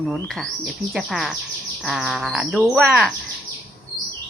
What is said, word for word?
นู้นค่ะเดี๋ยวพี่จะพาดูว่า